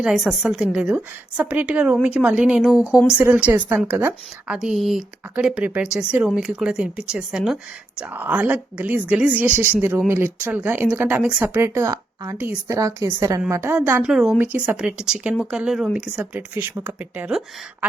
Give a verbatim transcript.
Rice అస్సలు తినలేదు. సపరేట్గా రోమికి మళ్ళీ నేను హోమ్ సిరల్ చేస్తాను కదా, అది అక్కడే ప్రిపేర్ చేసి రోమికి కూడా తినిపించేసాను. చాలా గలీజ్ గలీజ్ చేసేసింది రోమి లిటరల్గా, ఎందుకంటే ఆమెకు సపరేట్ ఆంటీ ఇస్తారాకు వేసారనమాట. దాంట్లో రోమికి సపరేట్ చికెన్ ముక్కలు, రోమికి సపరేట్ ఫిష్ ముక్క పెట్టారు.